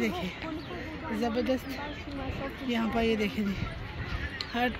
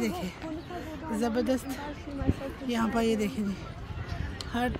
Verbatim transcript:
देखिए ज़बरदस्त यहाँ पर, ये देखें जी हर